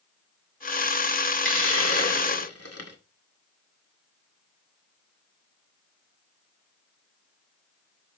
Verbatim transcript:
(no speech)